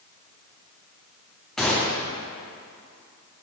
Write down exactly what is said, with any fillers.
(no speech)